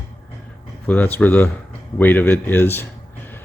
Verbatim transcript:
Well, that's where the weight of it is.